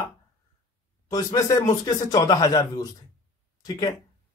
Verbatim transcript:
तो इसमें से मुश्किल से चौदह हजार व्यूज थे, ठीक है।